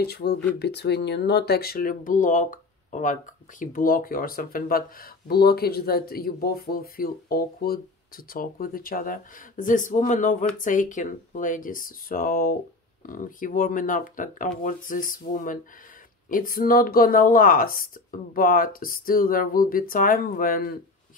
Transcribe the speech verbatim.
which will be between you, not actually block, like he block you or something, but blockage that you both will feel awkward to talk with each other. This woman overtaken, ladies, so he warming up towards this woman. It's not gonna last, but still there will be time when